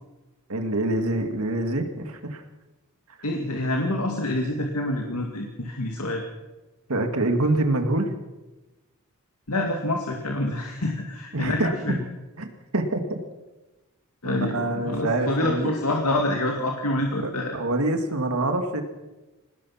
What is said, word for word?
ال- الإليزي الإليزي. ايه ده يعملوا القصر الاليزيه ده كامل الجنود ليه؟ يعني سؤال. لا، ك- الجندي المجهول. لا ده في مصر الكلام ده. هناك عارفين. يعني لا، مش خلاص عارف فاضلك هو ليه. فرصه واحده، واحده الاجابات العقيمه اللي انت قلتها. هو ليه اسم، ما انا ما اعرفش.